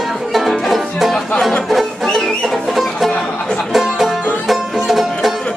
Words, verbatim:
(no speech)